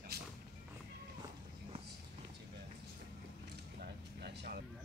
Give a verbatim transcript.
这边南南下了。